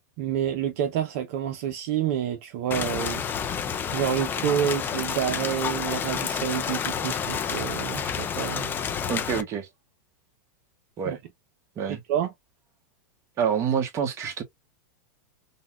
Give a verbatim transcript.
Mais le Qatar, ça commence aussi, mais tu vois, heu, genre le Koweït, le Bahreïn, l'Arabie Saoudite et tout, c'est, heu, voilà. OK, OK. Ouais, Ouais. Et ouais. toi? Alors moi, je pense que je te